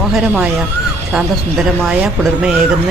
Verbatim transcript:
മനോഹരമായ ശാന്തസുന്ദരമായ കുളിർമയേകുന്ന